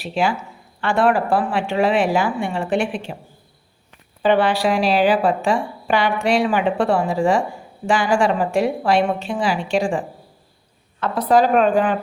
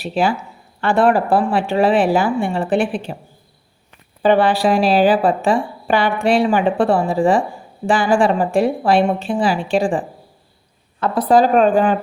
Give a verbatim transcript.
സൂക്ഷിക്കുക. അതോടൊപ്പം മറ്റുള്ളവയെല്ലാം നിങ്ങൾക്ക് ലഭിക്കും. പ്രഭാഷകൻ ഏഴ് പത്ത്. പ്രാർത്ഥനയിൽ മടുപ്പ് തോന്നരുത്, ദാനധർമ്മത്തിൽ വൈമുഖ്യം കാണിക്കരുത്. അപ്പസ്തോല പ്രവർത്തനങ്ങൾ